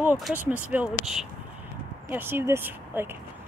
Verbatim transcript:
Little Christmas village. Yeah, see this like